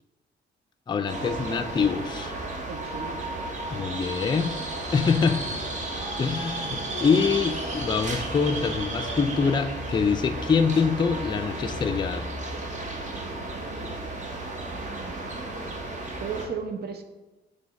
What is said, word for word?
Hablantes nativos. Muy bien. Y vamos con también más cultura que dice, ¿quién pintó la noche estrellada? Puede ser un impresionante.